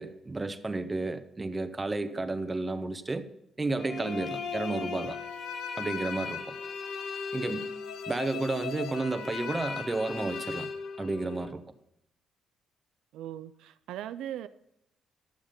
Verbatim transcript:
Brush பண்ணிட்டு, நீங்க காலை கடன்கள்லாம் முடிச்சுட்டு, நீங்க அப்படியே கிளம்பிறலாம். இருநூறு ரூபா தான். அப்படிங்கிற மாரி இருக்கும். நீங்க பேக்க கூட வந்து கொண்டு வந்த பைய கூட அப்படியே ஓரமா வச்சிரலாம். அப்படிங்கிற மாரி இருக்கும். ஓ! அதாவது